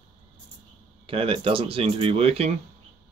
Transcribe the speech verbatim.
Okay, that doesn't seem to be working.